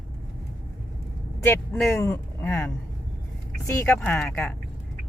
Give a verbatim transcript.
เจ็ดหนึ่งงานสี่กับหากะ